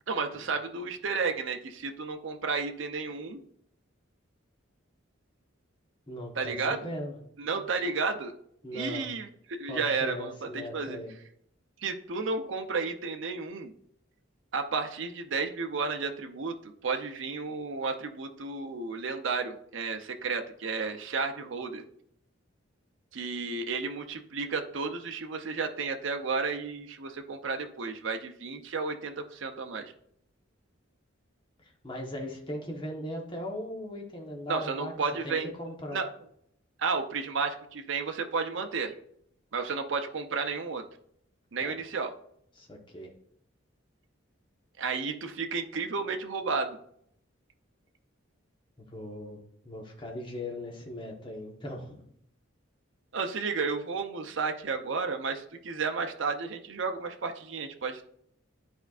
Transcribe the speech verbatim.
Não, mas tu sabe do easter egg, né? Que se tu não comprar item nenhum, Não tá tô ligado? sabendo. Não tá ligado? Não. Ih, já Qual que era, é vamos esse ter que dessa fazer. aí? Se tu não compra item nenhum, a partir de dez bigorna de atributo, pode vir um atributo lendário, é, secreto, que é Shard Holder. Que ele multiplica todos os que você já tem até agora e se você comprar depois. Vai de vinte a oitenta por cento a mais. Mas aí você tem que vender até o item Não, você lendário não lá que você pode tem que vender. comprar. Não. Ah, o prismático que vem você pode manter. Mas você não pode comprar nenhum outro. Nem o Tá, inicial. saquei. Aí tu fica incrivelmente roubado. Vou, vou ficar ligeiro nesse meta aí, então. Não, se liga, eu vou almoçar aqui agora, mas se tu quiser mais tarde a gente joga umas partidinhas. A gente pode